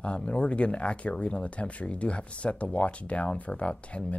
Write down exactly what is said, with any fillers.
Um, in order to get an accurate read on the temperature, you do have to set the watch down for about ten minutes.